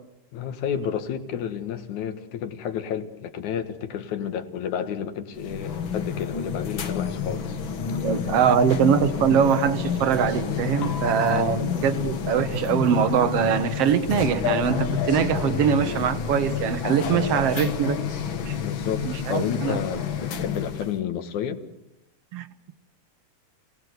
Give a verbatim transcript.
انا سايب رصيد كده للناس ان هي تفتكر الحاجه الحلوه، لكن هي تفتكر الفيلم ده واللي بعديه اللي ما كانش قد كده واللي بعديه اللي كان وحش خالص. اه اللي كان وحش خالص، اللي هو محدش يتفرج عليك، فاهم؟ اه فبجد بيبقى وحش أوي الموضوع ده. يعني خليك ناجح، يعني ما انت كنت ناجح والدنيا ماشية معاك كويس، يعني خليك ماشي على الريتم ده. بالظبط. مش طب عايز انت تنام. بتحب الافلام المصريه؟